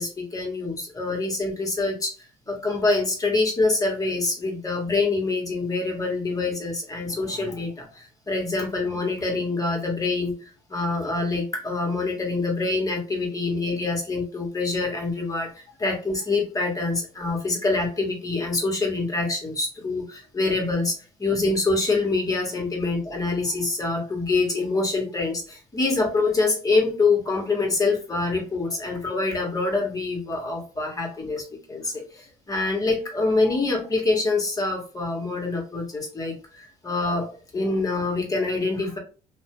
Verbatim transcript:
we can use. Uh, recent research uh, combines traditional surveys with the brain imaging, wearable devices, and social data. For example, monitoring uh, the brain, uh, uh, like uh, monitoring the brain activity in areas linked to pressure and reward, tracking sleep patterns, uh, physical activity, and social interactions through wearables, using social media sentiment analysis uh, to gauge emotion trends. These approaches aim to complement self uh, reports and provide a broader view of uh, happiness, we can say. And like uh, many applications of uh, modern approaches, like uh, in uh, we can identify